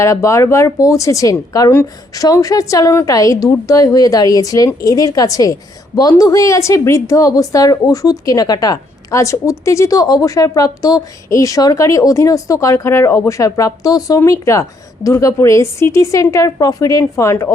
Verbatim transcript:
তারা বারবার পৌঁছেছেন, কারণ সংসার চালানোটাই দুর্দয় হয়ে দাঁড়িয়েছিলেন এদের কাছে। বন্ধ হয়ে গেছে বৃদ্ধ অবস্থার ওষুধ কেনাকাটা। আজ উত্তেজিত অবসরপ্রাপ্ত এই সরকারি অধীনস্থ কারখানার অবসরপ্রাপ্ত শ্রমিকরা দুর্গাপুরের সিটি সেন্টার প্রভিডেন্ট ফান্ড